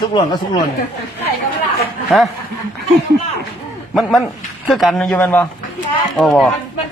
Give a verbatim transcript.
ทุกหล่นก็ทุกหล่นฮะมันมันคือกันอยู่มันบ่โอ้บ่